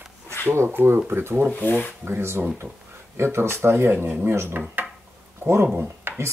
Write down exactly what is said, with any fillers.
Что такое притвор по горизонту? Это расстояние между коробом и